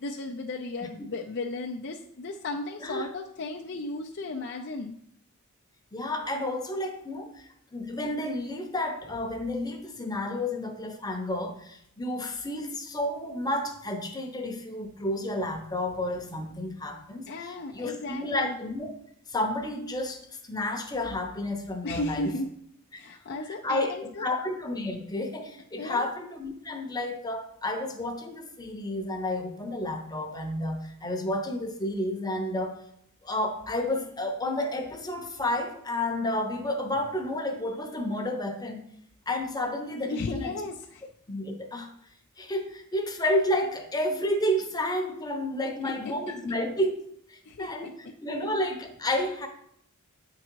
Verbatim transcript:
this will be the real vi- villain, this this something sort of things we used to imagine. Yeah, and also like you know, when they leave that uh, when they leave the scenarios in the cliffhanger, you feel so much agitated if you close your laptop or if something happens. Yeah, You feel like exactly. you know, somebody just snatched your happiness from your life. Also, I I think it so. happened to me, okay? It Yeah. happened to me, and like uh, I was watching the series, and I opened the laptop, and uh, I was watching the series, and uh, uh, I was uh, on the episode five, and uh, we were about to know like what was the murder weapon, and suddenly the internet Yes. it, uh, it felt like everything sank from like my home is melting, and you know like I